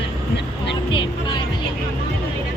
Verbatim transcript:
เหมือนเปลี่ยนป้ายมาเรื่อยๆ